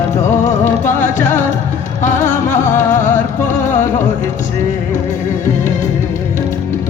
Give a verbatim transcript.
ভালোবাসা আমার পর হয়েছে।